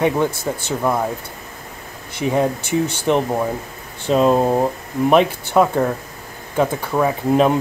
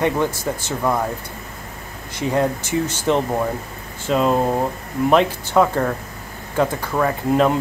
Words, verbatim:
piglets that survived. She had two stillborn. So Mike Tucker got the correct number.